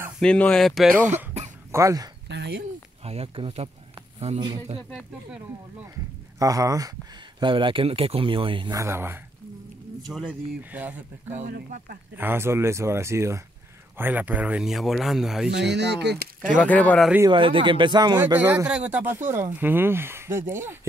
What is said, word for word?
Ni nos esperó. ¿Cuál? Allá. Allá que no está. Ah, no, no está. Efecto, pero loco. Ajá. La verdad que, que comió hoy. Nada va. Yo le di pedazo de pescado. No, ah, solo eso habrá sido. Oye, pero venía volando esa bicha. Que se iba a querer para arriba desde que empezamos. Desde empezó... allá traigo esta basura. Uh-huh. Desde allá.